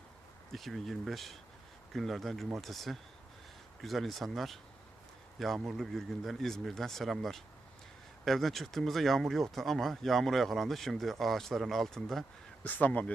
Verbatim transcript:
iki bin yirmi beş günlerden cumartesi. Güzel insanlar, yağmurlu bir günden İzmir'den selamlar. Evden çıktığımızda yağmur yoktu ama yağmura yakalandı. Şimdi ağaçların altında ıslanmam